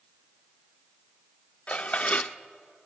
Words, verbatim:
(no speech)